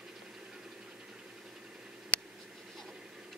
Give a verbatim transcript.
(no speech)